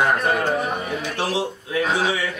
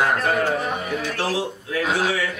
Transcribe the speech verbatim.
Nah, ditunggu, ditunggu ya.